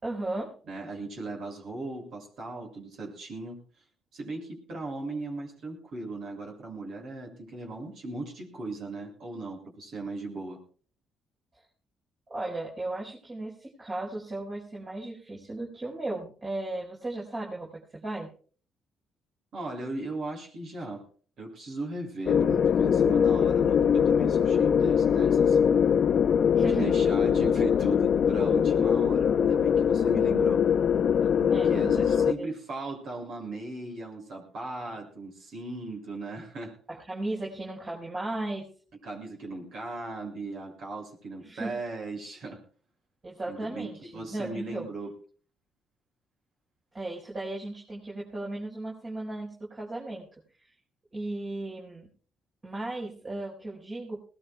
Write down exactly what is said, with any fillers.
Aham. né? A gente leva as roupas, tal, tudo certinho. Se bem que para homem é mais tranquilo, né? Agora para mulher é, tem que levar um monte, um monte de coisa, né? Ou não, para você é mais de boa. Olha, eu acho que nesse caso o seu vai ser mais difícil do que o meu. É, você já sabe a roupa que você vai? Olha, eu, eu acho que já. Eu preciso rever para não ficar em cima da hora, né? Porque eu também sou cheio desse, dessas de deixar de ver tudo para a última hora. Ainda bem que você me lembrou. Porque É, às vezes sempre falta uma meia, um sapato, um cinto, né? a camisa que não cabe mais. A camisa que não cabe, a calça que não fecha. Ainda bem que Exatamente. você Não, me então, lembrou. é, isso daí a gente tem que ver pelo menos uma semana antes do casamento. E mas ah, o que eu digo